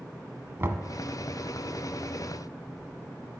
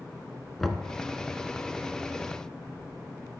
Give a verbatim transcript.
(no speech)